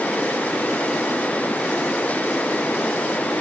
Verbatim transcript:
(no speech)